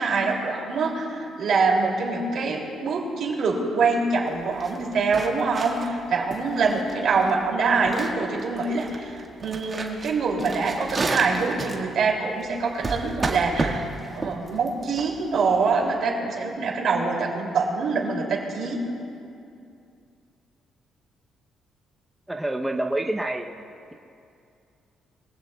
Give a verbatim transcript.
Hài độc lỏng á, là một trong những cái bước chiến lược quan trọng của ổng thì sao, đúng không? Là ổng là một cái đầu mà ổng đã hài hước rồi, thì tôi nghĩ là um, cái người mà đã có tính hài hước thì người ta cũng sẽ có cái tính gọi là uh, máu chiến đồ á, người ta cũng sẽ lúc nào cái đầu người ta cũng tỉnh để mà người ta chiến. Ừ, mình đồng ý cái này.